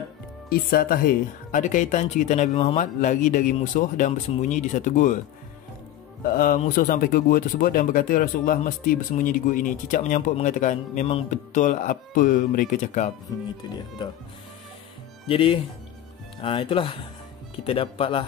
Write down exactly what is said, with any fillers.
Isa Tahir. Ada kaitan cerita Nabi Muhammad lari dari musuh dan bersembunyi di satu gua. Uh, musuh sampai ke gua tersebut dan berkata Rasulullah mesti bersembunyi di gua ini. Cicak menyampuk mengatakan memang betul apa mereka cakap. hmm, Itu dia, betul. Jadi uh, itulah kita dapatlah